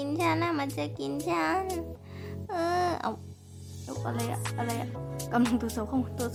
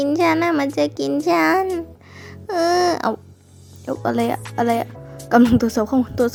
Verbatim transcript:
กินฉันนะมันจะกินฉันเออเอาอะไรอะอะไรอะกำลังตรวจสอบข้อมูลตัว